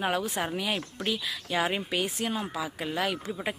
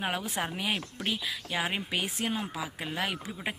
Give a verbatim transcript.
அளவு சரணியாக இப்படி யாரையும் பேசியும் நான் பார்க்கல. இப்படிப்பட்ட